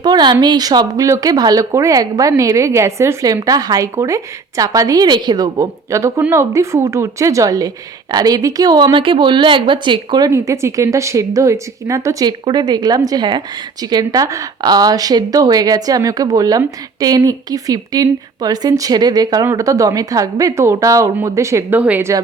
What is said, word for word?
এরপর আমি এই সবগুলোকে ভালো করে একবার নেড়ে গ্যাসের ফ্লেমটা হাই করে চাপা দিয়ে রেখে দেবো যতক্ষণ না অবধি ফুট উঠছে জলে। আর এদিকে ও আমাকে বললো একবার চেক করে নিতে চিকেনটা সেদ্ধ হয়েছে কিনা, তো চেক করে দেখলাম যে হ্যাঁ চিকেনটা সেদ্ধ হয়ে গেছে। আমি ওকে বললাম টেন কি ফিফটিন পার্সেন্ট ছেড়ে দে, কারণ ওটা তো দমে থাকবে, তো ওটা ওর মধ্যে সেদ্ধ হয়ে যাবে।